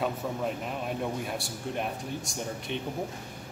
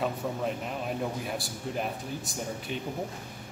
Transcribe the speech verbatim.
come from right now. I know we have some good athletes that are capable,